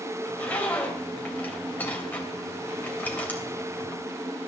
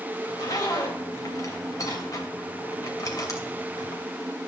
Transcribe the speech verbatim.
(no speech)